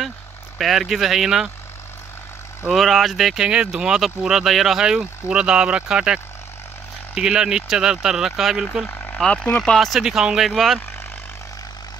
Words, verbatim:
पैर की सही ना। और आज देखेंगे धुआं तो पूरा दे रहा है, पूरा दाब रखा टैक टीलर नीचे तर तर रखा है बिल्कुल। आपको मैं पास से दिखाऊंगा एक बार।